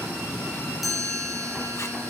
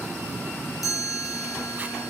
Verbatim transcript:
(no speech)